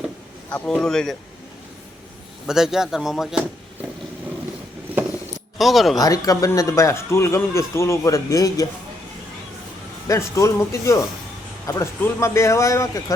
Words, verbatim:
આપણું ઓલું લઈ લે. બધા ક્યાં તાર મામા ક્યાં? શું કરો હારિકા બેન ને? તો ભાઈ આ સ્ટૂલ ગમી ગયું, સ્ટૂલ ઉપર જ બેસી ગયા. બેન સ્ટૂલ મૂકી દો. આપણે સ્ટૂલમાં બેહવા આવ્યા કે